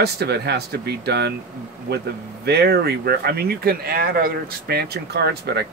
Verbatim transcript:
rest of it has to be done with a very rare... I mean, you can add other expansion cards, but I